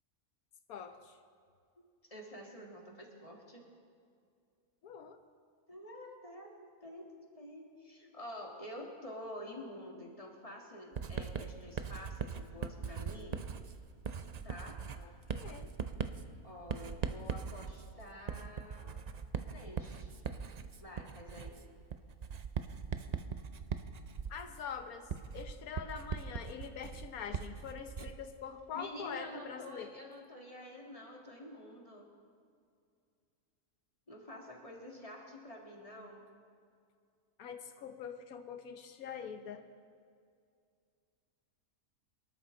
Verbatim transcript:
Esporte. Excesso não conta pra esporte. Não. Tá, tá, tudo bem, tudo bem. Ó, eu tô imundo, então faça é, questões fáceis e boas pra mim, tá? É. Ó, eu vou apostar três. Vai, faz aí. As obras Estrela da Manhã e Libertinagem foram escritas por qual Menina, eu poeta não tô, brasileiro? eu não tô I A E, não, eu tô imundo. Não faça coisas de arte pra mim, não. Ai, desculpa, eu fiquei um pouquinho distraída.